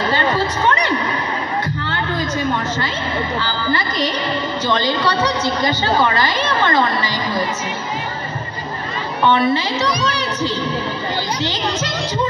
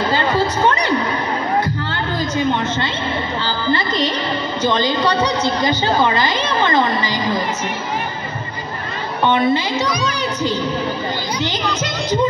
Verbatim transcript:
জায়গার খোঁজ করেন? খাট হয়েছে মশাই, আপনাকে জলের কথা জিজ্ঞাসা করাই আমার অন্যায় হয়েছে। অন্যায় তো হয়েছে, দেখছেন